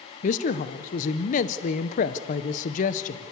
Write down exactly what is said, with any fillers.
Mister Holmes was immensely impressed by this suggestion.